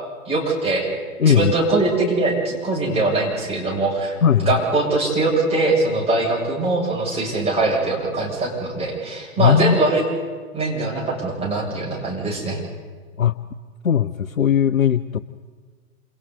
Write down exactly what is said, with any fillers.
良くて、自分と個人的には、個人ではないんですけれども、はい。学校として良くて、その大学もその推薦で入れたような感じだったので、まあ全部悪い面ではなかったのかなっていうような感じですね。あ、そうなんですね。そういうメリット